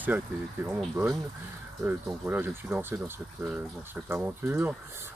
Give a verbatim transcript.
était, était vraiment bonne. Euh, donc voilà, je me suis lancé dans cette, euh, dans cette aventure.